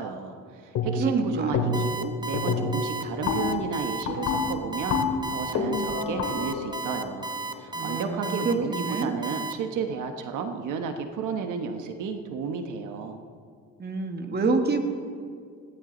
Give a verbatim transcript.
핵심 구조만 익히고 매번 조금씩 다른 표현이나 예시를 섞어보면 더 자연스럽게 들릴 수 있어요. 완벽하게 외우기보다는 실제 대화처럼 유연하게 풀어내는 연습이 도움이 돼요. 음, 외우기